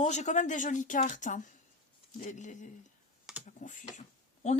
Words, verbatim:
Bon, j'ai quand même des jolies cartes. Hein. Les, les... La confusion. On est